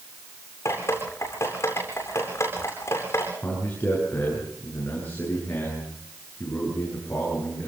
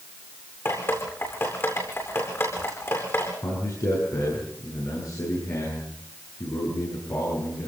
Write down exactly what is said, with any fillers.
On his deathbed, in an unsteady hand, he wrote me the following